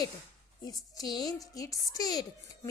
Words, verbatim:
It is change its state.